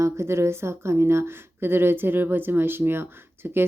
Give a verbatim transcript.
그들을 사악함이나 그들의 죄를 보지 마시며 주께서